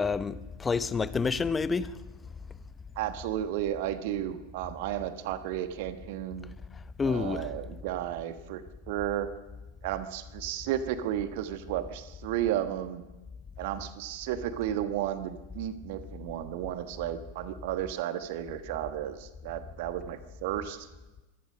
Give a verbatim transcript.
um, place in like the mission, maybe? Absolutely, I do. Um, I am a Taqueria Cancun Ooh. Uh, guy for sure. And I'm specifically, because there's what, there's three of them, and I'm specifically the one, the deep mission one, the one that's like on the other side of Cesar Chavez. That that was my first